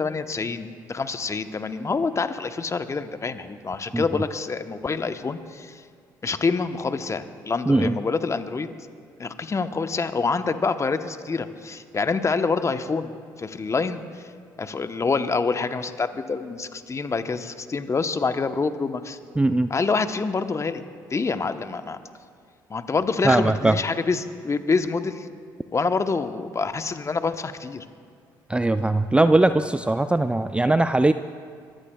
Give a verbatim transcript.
تمانية وتسعين خمسة وتسعين تمانين. ما هو انت عارف الايفون سعره كده، انت فاهم يعني. عشان كده بقول لك موبايل ايفون مش قيمه مقابل سعر. موبايلات الاندرويد قيمه مقابل سعر، وعندك بقى فرايتيز كتيره. يعني انت اقل برضه ايفون في, في اللاين اللي هو اول حاجه مثلا بتاعت بيبدا من ستاشر وبعد كده ستاشر بلس وبعد كده برو برو ماكس، اقل واحد فيهم برضه غالي. ليه يا معلم؟ ما, ما انت برضه في الاخر ما بتديش حاجه بيز بيز موديل، وانا برضه بحس ان انا بدفع كتير. ايوه فاهمك. لا بقول لك بص صراحه انا يعني انا حاليا